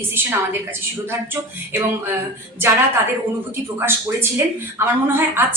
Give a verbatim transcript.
decision আমাদের কাছে শিরোধার্য এবং যারা তাদের অনুভূতি প্রকাশ করেছিলেন আমার মনে হয় আজ